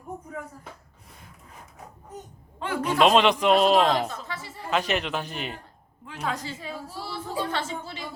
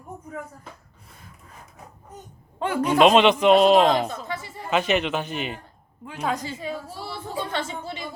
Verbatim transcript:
호 불어서. 어, 물 넘어졌어. 다시, 다시 해줘 다시. 물 다시 세우고 소금 다시 뿌리고.